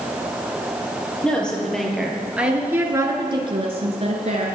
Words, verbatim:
"No," said the banker, "I have appeared rather ridiculous since that affair.